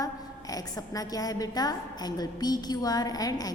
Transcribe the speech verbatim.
x अपना क्या है बेटा, angle P Q R and